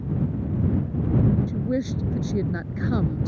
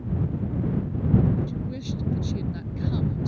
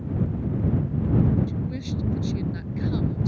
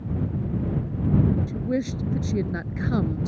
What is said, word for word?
She wished that she had not come